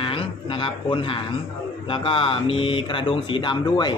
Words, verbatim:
างนะครับโคนหางแล้วก็มีกระโดงสีดำด้วย